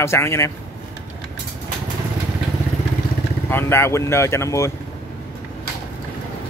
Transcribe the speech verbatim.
Ao xăng nha anh em. Honda Winner một trăm năm mươi.